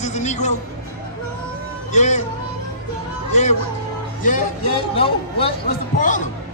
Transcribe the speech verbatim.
is a Negro? Yeah? Yeah? Yeah? Yeah? No? What? What's the problem?